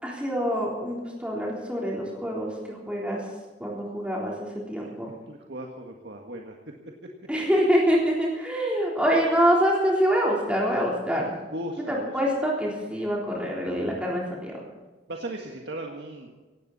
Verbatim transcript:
Ha sido un gusto hablar sobre los juegos que juegas cuando jugabas hace tiempo. Me jugaba juegos, jugaba, buena. Oye, no, ¿sabes qué? Sí voy a buscar, voy a buscar. Yo te Busca, busca. apuesto que sí va a correr el la Carmen Sandiego. ¿Vas a necesitar algún